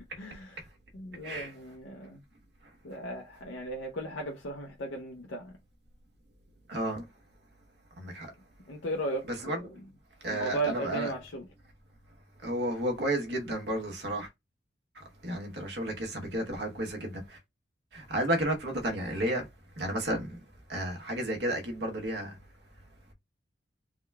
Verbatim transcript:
لا يعني لا، يعني هي كل حاجة بصراحة محتاجة النت بتاعها. اه عندك حق. انت ايه رأيك بس برضه في آه موضوع انا الأغاني مع انا الشغل؟ هو هو كويس جدا برضه الصراحه. يعني انت لو شغلك يسمح بكده تبقى حاجه كويسه جدا. عايز بقى اكلمك في نقطه تانية اللي هي يعني مثلا آه حاجه زي كده اكيد برضه ليها